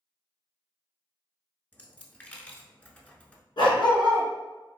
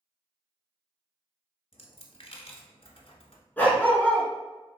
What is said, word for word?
(no speech)